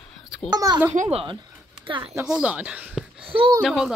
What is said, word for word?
That's cool. Mama. Now hold on. Guys. Now hold on. Hold now on. hold on.